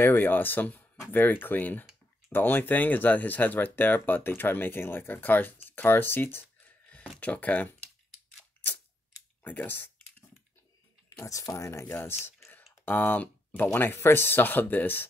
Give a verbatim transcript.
Very awesome. Very clean. The only thing is that his head's right there, but they tried making like a car car seat. Which, okay. I guess that's fine, I guess. Um, but when I first saw this,